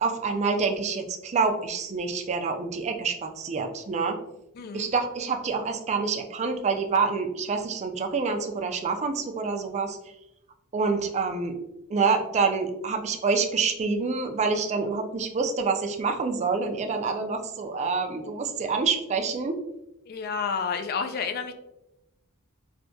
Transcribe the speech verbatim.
auf einmal denke ich, jetzt glaube ich es nicht, wer da um die Ecke spaziert, ne? Mhm. Ich dachte, ich habe die auch erst gar nicht erkannt, weil die war in, ich weiß nicht, so ein Jogginganzug oder Schlafanzug oder sowas. Und ähm, ne, dann habe ich euch geschrieben, weil ich dann überhaupt nicht wusste, was ich machen soll. Und ihr dann alle noch so, ähm, du musst sie ansprechen. Ja, ich auch, ich erinnere mich